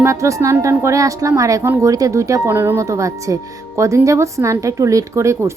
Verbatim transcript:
মাত্র স্নান টান করে আসলাম আর এখন ঘড়িতে দুইটা পনেরো মতো বাজছে। কদিন যাবৎ স্নানটা একটু লেট করে করছি।